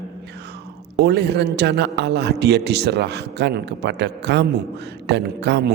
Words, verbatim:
Oleh rencana Allah dia diserahkan kepada kamu dan kamu